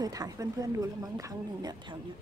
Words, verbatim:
เคยถ่ายให้เพื่อนๆดูแล้วมั้งครั้งหนึ่งเนี่ยแถวนี้